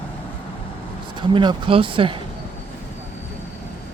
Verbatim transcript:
It's coming up closer.